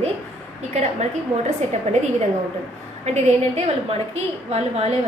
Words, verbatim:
ఇక్కడ మనకి motor setup అనేది ఈ విధంగా ఉంటుంది. అంటే ఇది ఏంటంటే వాళ్ళు మనకి వాళ్ళు వాళ్ళే